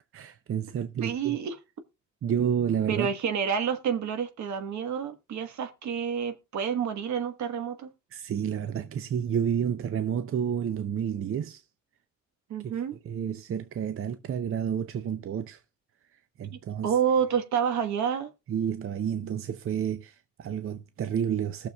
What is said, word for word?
Pensar que Sí, yo, la pero verdad, en general los temblores te dan miedo. ¿Piensas que puedes morir en un terremoto? sí, la verdad es que sí. Yo viví un terremoto el dos mil diez que Ujú. fue cerca de Talca, grado ocho punto ocho. Entonces, Oh, tú estabas allá. sí, estaba ahí, entonces fue algo terrible. O sea,